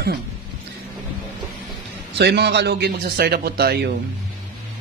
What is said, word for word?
So yung mga kalugin, magsastart na po tayo.